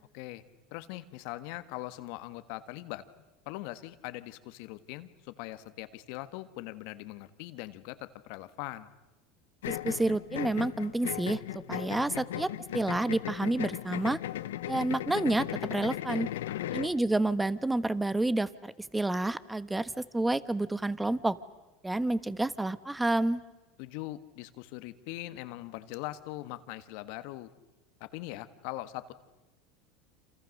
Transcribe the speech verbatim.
Oke, terus nih misalnya kalau semua anggota terlibat, perlu nggak sih ada diskusi rutin supaya setiap istilah tuh benar-benar dimengerti dan juga tetap relevan? Diskusi rutin memang penting sih supaya setiap istilah dipahami bersama dan maknanya tetap relevan. Ini juga membantu memperbarui daftar istilah agar sesuai kebutuhan kelompok dan mencegah salah paham. Tujuh, diskusi rutin emang memperjelas tuh makna istilah baru. Tapi nih ya, kalau satu